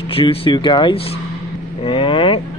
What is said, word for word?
Jusu guys.